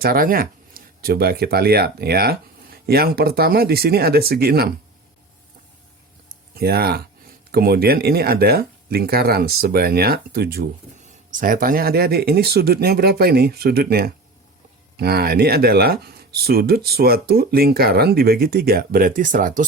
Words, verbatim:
caranya? Coba kita lihat ya. Yang pertama di sini ada segi enam. Ya. Kemudian ini ada lingkaran sebanyak tujuh. Saya tanya adik-adik, ini sudutnya berapa ini? Sudutnya. Nah, ini adalah sudut suatu lingkaran dibagi tiga, berarti seratus